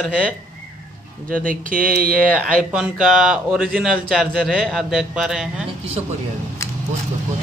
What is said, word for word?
है जो देखिए ये आईफोन का ओरिजिनल चार्जर है, आप देख पा रहे हैं।